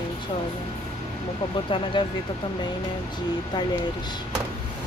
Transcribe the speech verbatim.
Gente, olha, bom pra botar na gaveta também, né, de talheres.